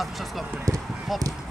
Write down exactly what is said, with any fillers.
Przeskok. Hop.